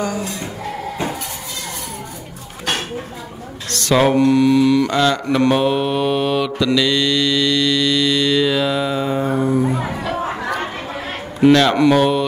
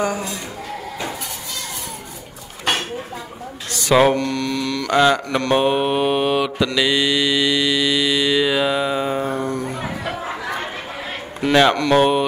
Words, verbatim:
Som Namo Tani Namo